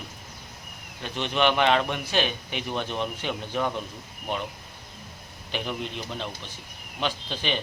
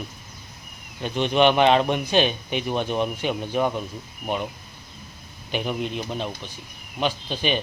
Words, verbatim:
એટલે જો જોવા અમારે આળબંધ છે તે જોવા જવાનું છે. અમને જવા કરું છું મોડો તો એનો વિડીયો બનાવું પછી મસ્ત છે.